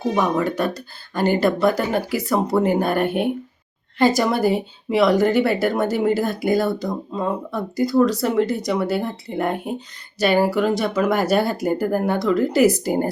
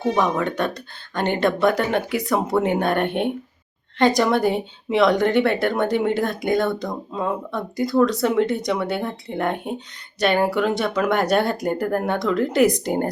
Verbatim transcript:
खूप आवडतात आणि डब्बा तर नक्कीच संपून येणार आहे. ह्याच्यामध्ये मी ऑलरेडी बॅटरमध्ये मीठ घातलेलं होतं, मग अगदी थोडंसं मीठ ह्याच्यामध्ये घातलेलं आहे, जेणेकरून ज्या आपण भाज्या घातल्या तर त्यांना थोडी टेस्ट येण्यासाठी.